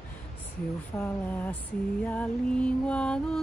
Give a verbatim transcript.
Se eu falasse a língua dos